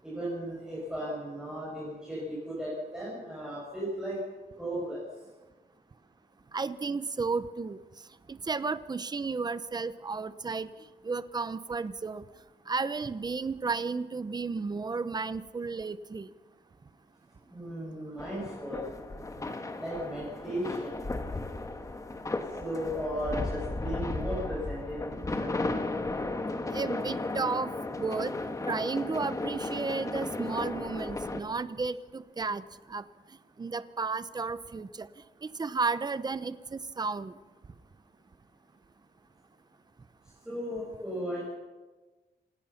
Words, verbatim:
even if I'm not immediately good at them, uh, feels like progress. I think so too. It's about pushing yourself outside your comfort zone. I will be trying to be more mindful lately. Hmm, mindful, like meditation, so or just being more present in present. A bit of both, trying to appreciate the small moments, not get to catch up in the past or future. It's harder than it's a sound. So, uh, I